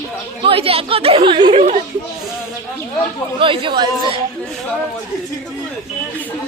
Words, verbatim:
কই যে কোথায় কই যে বলছে